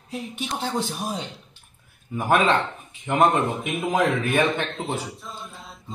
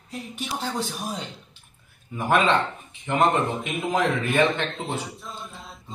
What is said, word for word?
এই কি কথা কৈছে হয় নহয় দাদা ক্ষমা কৰিব কিন্তু মই ৰিয়েল ফেক্টটো কৈছো